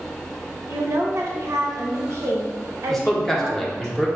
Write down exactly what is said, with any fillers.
You know that we have a new king. This podcast in